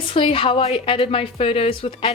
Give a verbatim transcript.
Basically how I edit my photos with